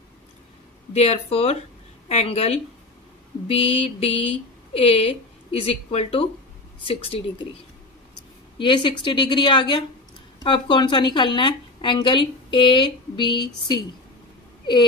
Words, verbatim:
Therefore, angle B D A is equal to sixty degree. ये sixty degree आ गया। अब कौन सा निकालना है? Angle A B C।